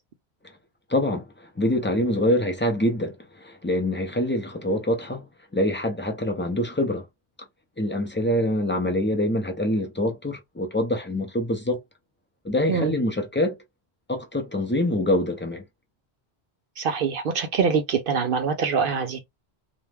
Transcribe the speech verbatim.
طبعًا، فيديو تعليمي صغير هيساعد جدًا، لإن هيخلّي الخطوات واضحة لأي حد حتى لو ما عندوش خبرة. الأمثلة العملية دايمًا هتقلل التوتر وتوضّح المطلوب بالضبط، وده إمم، هيخلّي المشاركات أكتر تنظيم وجودة كمان. صحيح، متشكرة ليك جدًا على المعلومات الرائعة دي.